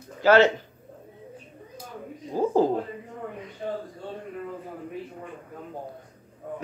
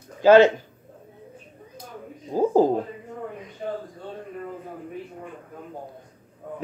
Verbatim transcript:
Got it. Ooh.